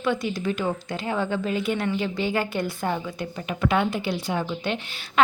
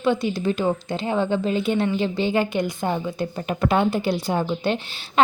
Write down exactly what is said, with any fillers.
ಹೊತ್ತು ಇದ್ಬಿಟ್ಟು ಹೋಗ್ತಾರೆ. ಆವಾಗ ಬೆಳಗ್ಗೆ ನನಗೆ ಬೇಗ ಕೆಲಸ ಆಗುತ್ತೆ, ಪಟ ಪಟ ಅಂತ ಕೆಲಸ ಆಗುತ್ತೆ.